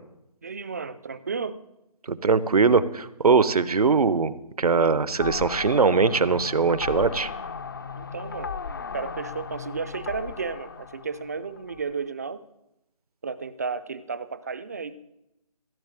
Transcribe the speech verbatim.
E aí, mano, tranquilo? Tô tranquilo. Ô, você viu que a seleção finalmente anunciou o Ancelotti? Então, mano, o cara fechou, conseguiu. Achei que era Miguel, mano. Achei que ia ser mais um Miguel do Edinaldo pra tentar, que ele tava pra cair, né? E